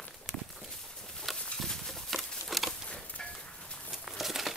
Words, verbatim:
(no speech)